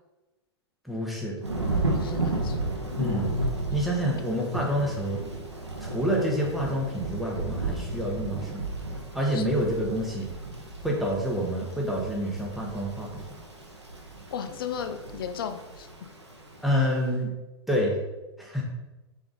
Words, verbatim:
不是。嗯，你想想，我们化妆的时候，除了这些化妆品之外，我们还需要用到什么？而且没有这个东西，会导致我们会导致女生化妆化不好。哇，这么严重？嗯，对。